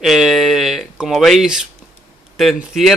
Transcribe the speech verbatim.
Eh, como veis, te encierra